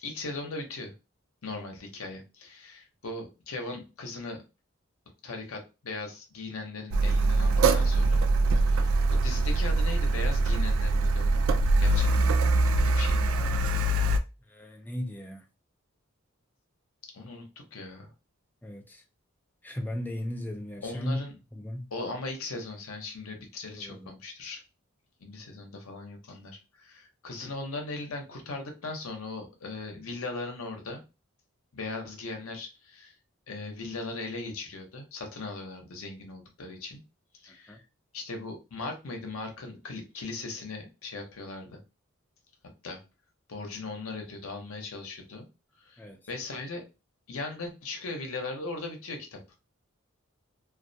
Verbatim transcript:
ilk sezonda bitiyor normalde hikaye. Bu Kevin kızını tarikat beyaz giyinenlerin elinden aldıktan sonra, bu dizideki adı neydi? Beyaz giyinenler miydi o? Gerçekten bir şey. Ee, neydi ya? Onu unuttuk ya. Evet. Ben de yeni izledim gerçekten. Onların Ondan. o ama ilk sezon, sen şimdi bitireli çok olmuştur. İkinci sezonda falan yok onlar. Kızını onların elinden kurtardıktan sonra o e, villaların orada beyaz giyenler e, villaları ele geçiriyordu. Satın alıyorlardı zengin oldukları için. Hı hı. İşte bu Mark mıydı? Mark'ın kilisesini şey yapıyorlardı. Hatta borcunu onlar ödüyordu, almaya çalışıyordu. Evet. Vesaire. Yangın çıkıyor villalarda, orada bitiyor kitap.